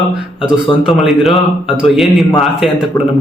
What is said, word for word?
ಅಥವಾ ಸ್ವಂತ ಮಲಗಿದಿರೋ ಅಥವಾ ಏನ್ ನಿಮ್ಮ ಆಸೆ ಅಂತ ಕೂಡ ನಮ್ಗೆ